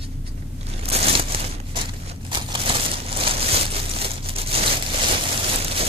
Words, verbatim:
(no speech)